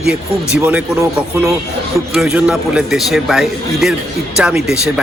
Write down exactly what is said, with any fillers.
গিয়ে খুব জীবনে কোনো কখনো খুব প্রয়োজন না পড়লে দেশের বাইরে ঈদের ঈদটা আমি দেশের